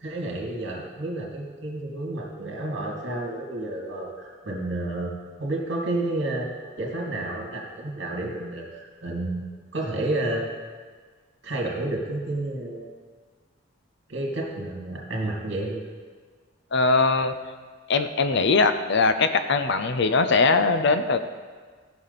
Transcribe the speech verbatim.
Thế hệ bây giờ hông biết là cái cái xu hướng mặc quần áo họ sao nữa, bây giờ, ờ, mình, ờ, hông biết có cái, a, giải pháp nào, đặt cái cách nào để mình, ờ, mình có thể, ơ, thay đổi được cái cái, ơ, cái cách mà ăn mặc vậy hông? Ờ, em em nghĩ á là cái cách ăn bận thì nó sẽ đến từ